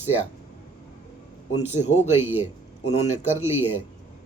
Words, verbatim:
उनसे हो गई है, उन्होंने कर ली है,